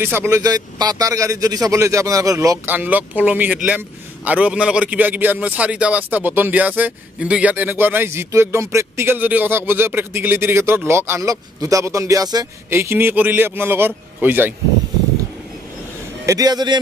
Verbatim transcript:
চাবলৈ যায় টাটাৰ গাড়ীত যদি চাবলৈ যায় আপোনালোকৰ lock unlock follow me headlamp আৰু আপোনালোকৰ কিবা কিবি চাৰিটা পাঁচটা বটন দিয়া আছে কিন্তু ইয়াত এনেকুৱা নাই যিটো একদম প্ৰেক্টিকেল যদি কথা ক'ব যায় প্ৰেক্টিকেলিটিৰ ক্ষেত্ৰত লক আনলক দুটা বটন দিয়া আছে এইখিনি কৰিলে আপোনালোকৰ হৈ যায় এতিয়া যদি